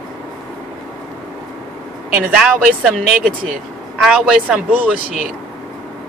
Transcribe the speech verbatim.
And there's always some negative, always some bullshit